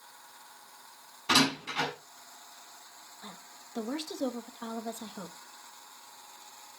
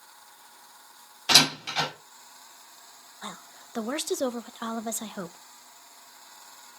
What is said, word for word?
Well, the worst is over with all of us, I hope.